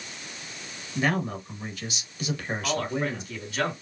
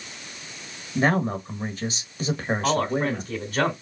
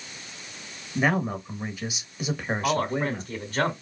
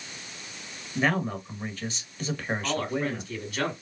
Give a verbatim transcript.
Now Malcolm Regis is a parish All of our Wayland. Friends gave a jump